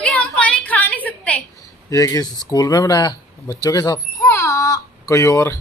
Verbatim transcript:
हम पानी खा नहीं सकते। ये किस स्कूल में बनाया बच्चों के साथ? हाँ। कोई और